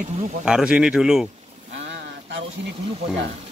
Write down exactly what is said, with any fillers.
Dulu, harus ini dulu. Nah, taruh sini dulu bocah. Hmm.